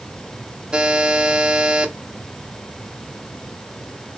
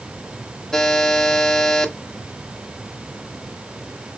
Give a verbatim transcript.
(no speech)